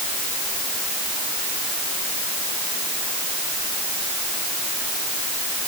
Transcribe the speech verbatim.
(no speech)